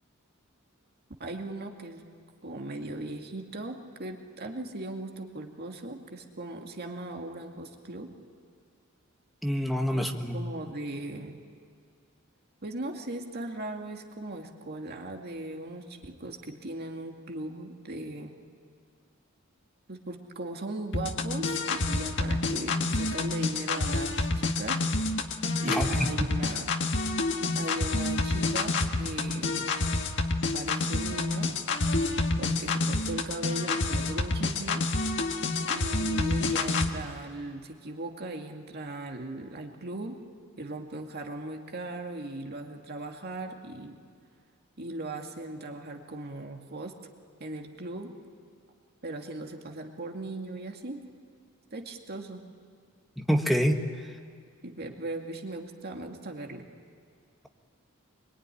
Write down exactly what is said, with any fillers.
Hay uno que es como medio viejito, que tal vez sería un gusto culposo, que es como, se llama Oran Host Club. No, no me Es suena. como de, pues no sé, está raro, es como escolar de unos chicos que tienen un club de, pues porque como son guapos y ya para que sacarle dinero a las chicas, eh, hay una, hay una chica que parece niño porque se cortó el cabello y se lo pone un chicle y un día entra al, se equivoca y entra al, al club y rompe un jarrón muy caro y lo hace trabajar y, y lo hacen trabajar como host en el club, pero haciéndose pasar por niño y así. Está chistoso. Ok. Y, pero, pero sí me gusta, me gusta verlo.